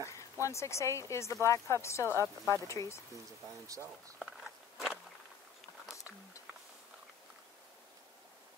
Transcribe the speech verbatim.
one six eight, is the black pup still up by the trees? He's by themselves.